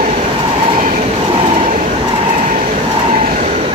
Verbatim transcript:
(no speech)